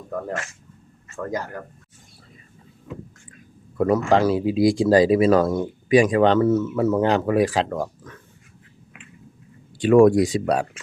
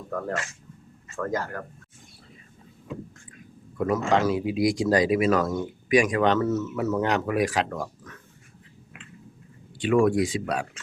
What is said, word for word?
ตอนแล้วขออนุญาตครับขนมปังนี่ดีๆกินได้ได้พี่น้องเพียงแค่ว่ามันมันบ่งามก็เลยขัดออกกิโลยี่สิบบาท